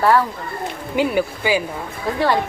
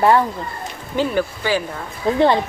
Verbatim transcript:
Dangu, mimi nimekupenda. Unajua